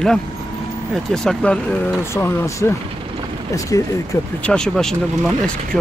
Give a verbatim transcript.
Evet, yasaklar sonrası eski köprü, çarşı başında bulunan eski köprü.